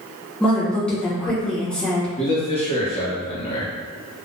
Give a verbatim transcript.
Mother looked at them quickly and said, "Who's this Fisher?" shouted Fenrir.